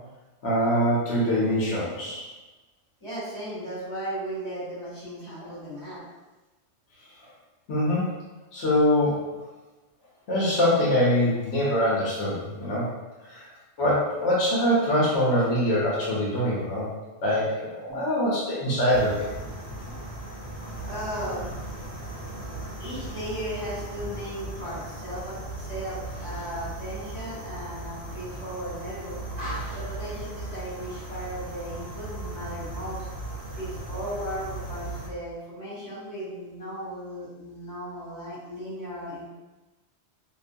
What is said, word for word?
uh, through the emissions. Yeah, same. That's why we let the machines handle the math. Mm-hmm. So this is something I never understood. You know, what what's a transformer layer actually doing? You know, like, well, what's the inside of it? Uh, each layer has two main parts: self, self uh, attention and control network. Self attention decides which part of the input matter most, feeds forward, returns the information with no no li- linear